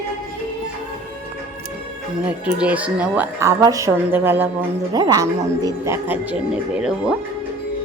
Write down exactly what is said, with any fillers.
আমরা একটু রেস্ট নেবো, আবার সন্ধেবেলা বন্ধুরা রাম মন্দির দেখার জন্য বেরোবো।